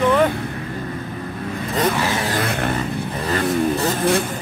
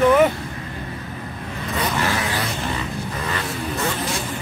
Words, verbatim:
rồi.